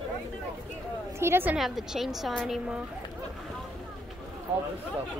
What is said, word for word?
He doesn't have the chainsaw anymore. All this stuff.